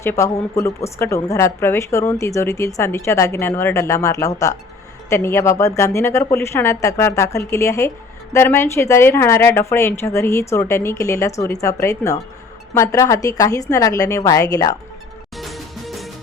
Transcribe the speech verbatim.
चे पाहून कुलूप उचकटून घरात प्रवेश करून तिजोरीतील चांदीच्या दागिन्यांवर डल्ला मारला होता। त्यांनी याबाबत गांधीनगर पोलीस ठाण्यात तक्रार दाखल केली आहे। दरम्यान शेजारी राहणाऱ्या डफळे यांच्या घरीही चोरट्यांनी केलेला चोरीचा प्रयत्न मात्र हाती काहीच न लागल्याने वाया गेला।